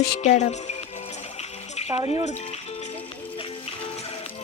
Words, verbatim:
ഇഷ്ടം പറഞ്ഞു കൊടുക്കും.